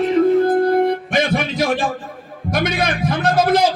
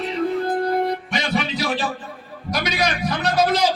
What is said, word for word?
भैया थोड़ा नीचे हो जाओ। कमेटी का सामने बाबू लोग